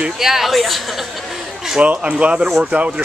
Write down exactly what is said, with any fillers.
Yes. Oh, yeah. Well, I'm glad that it worked out with your